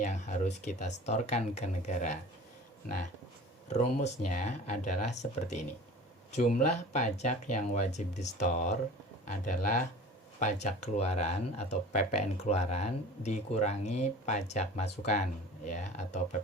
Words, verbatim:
yang harus kita setorkan ke negara. Nah, rumusnya adalah seperti ini. Jumlah pajak yang wajib disetor adalah pajak keluaran atau P P N keluaran dikurangi pajak masukan, ya, atau P P